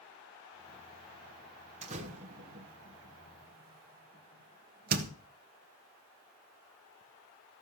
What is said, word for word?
(no speech)